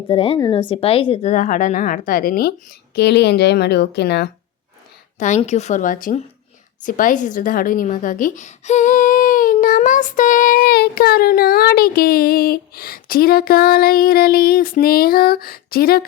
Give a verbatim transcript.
ಸ್ನೇಹಿತರೆ, ನಾನು ಸಿಪಾಯಿ ಚಿತ್ರದ ಹಾಡನ್ನು ಹಾಡ್ತಾ ಇದ್ದೀನಿ, ಕೇಳಿ ಎಂಜಾಯ್ ಮಾಡಿ. ಓಕೆನಾ? Thank you for watching. ಸಿಪಾಯಿ ಚಿತ್ರದ ಹಾಡು ನಿಮಗಾಗಿ. ಹೇ ನಮಸ್ತೆ ಕರುನಾಡಿಗೆ, ಚಿರಕಾಲ ಇರಲಿ ಸ್ನೇಹ, ಚಿರಕಾಲ